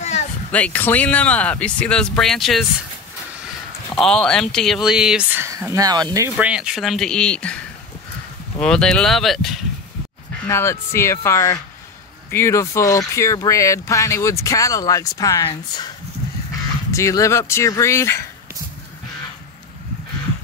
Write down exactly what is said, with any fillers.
They clean them up. You see those branches all empty of leaves, and now a new branch for them to eat. Oh, they love it. Now let's see if our beautiful purebred Piney Woods cattle likes pines. Do you live up to your breed?